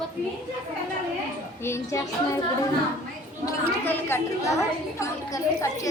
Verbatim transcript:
ఏం చేస్తున్నారు ఇప్పుడు?